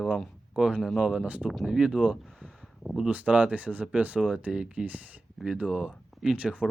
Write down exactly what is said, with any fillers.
вам кожне нове наступне відео. Буду старатися записувати якісь відео інших форматів.